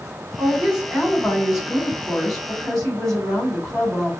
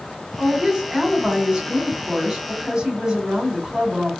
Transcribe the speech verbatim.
Well, his alibi is good, of course, because he was around the club all